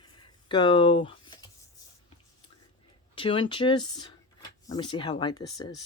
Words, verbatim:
go two inches. Let me see how wide this is.